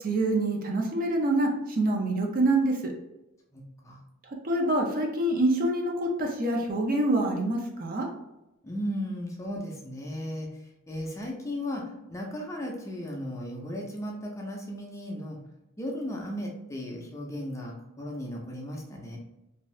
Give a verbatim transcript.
自由に楽しめるのが詩の魅力なんです。そうか。例えば最近印象に残った詩や表現はありますか？うーん、そうですね。えー最近は中原中也の汚れちまった悲しみにの夜の雨っていう表現が心に残りましたね。